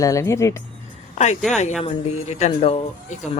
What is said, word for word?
వెళ్ళాలని రిటర్న్ అయితే అయ్యామండి. రిటర్న్లో ఇక